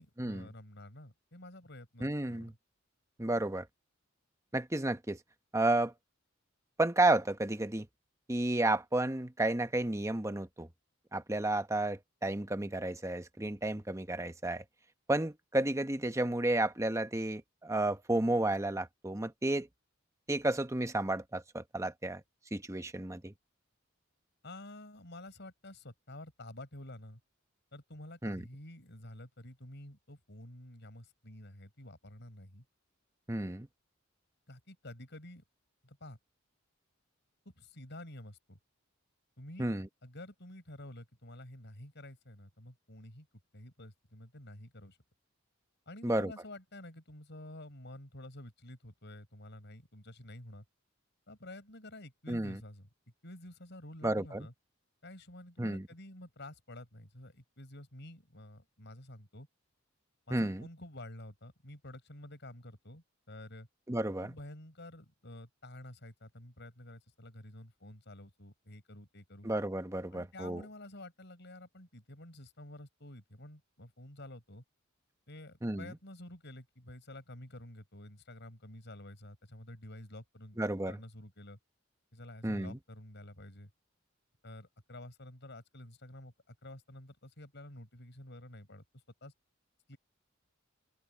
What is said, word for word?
हं. अ, रमणार ना, हे माझा प्रयत्न असतो बघा. हं. बरोबर. नक्कीच, नक्कीच. अ, पण काय होतं कधी-कधी, की आपण काही ना काही नियम बनवतो. आपल्याला आता टाईम कमी करायचा आहे, स्क्रीन टाईम कमी करायचा आहे. पण कधी-कधी त्याच्यामुळे आपल्याला ते अ, फोमो व्हायला लागतो. मग ते ते कसं तुम्ही सांभाळतात स्वतःला त्या सिच्युएशनमध्ये? अ, मला असं वाटतं स्वतःवर ताबा ठेवला ना, तर तुम्हाला हं, काहीही झालं तरी तुम्ही तो फोन या मग स्क्रीन आहे ती वापरणार नाही. हं. का की कधी-कधी आता पहा, खूप सीधा नियम असतो. तुम्ही हं. अगर तुम्ही ठरवलं, की तुम्हाला हे नाही करायचं आहे ना, तर मग कोणीही कुठल्याही परिस्थितीमध्ये ते नाही करू शकत. आणि तुम्हाला बरोबर. असं वाटतंय ना, की तुमचं मन थोडंसं विचलित होतोय, तुम्हाला नाही तुमच्याशी नाही होणार. तर प्रयत्न करा एकवीस हं. दिवसाचा. एकवीस दिवसाचा रूल लावला बरोबर. ना, त्या हिशोबाने तुम्हाला हं, कधी मग त्रास पडत नाही. जसं एकवीस दिवस मी अ, माझं सांगतो. माझा हं. खून खूप वाढला होता. मी प्रोडक्शनमध्ये काम करतो. तर खूप बरोबर. भयंकर अ, ताण असायचा. तर मी प्रयत्न करायचो, चला घरी जाऊन फोन चालवतो, हे करू, ते करू. बरोबर, पण बरोबर. हो. त्यामुळे मला असं वाटायला लागलं, यार आपण तिथे पण सिस्टमवर असतो, इथे पण फोन चालवतो. ते हं. प्रयत्न सुरू केले, की भाई चला कमी करून घेतो. Instagram कमी चालवायचा. त्याच्यामध्ये डिव्हाइस लॉक करून बरोबर. करणं सुरू केलं, की चला ह्याचं लॉक हं. करून द्यायला पाहिजे. तर अकरा वाजता नंतर आजकाल Instagram अकरा वाजता नंतर तसंही आपल्याला नोटिफिकेशन वगैरे नाही पडत. तो स्वतःच